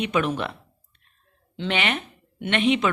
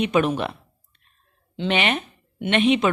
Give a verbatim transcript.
नहीं पढ़ूंगा, मैं नहीं पढ़ूंगा।